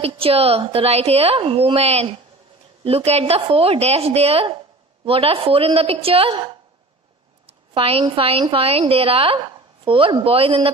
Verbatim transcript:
picture, the right here, woman. Look at the four dash there. What are four in the picture? Fine, fine, fine. There are four boys in the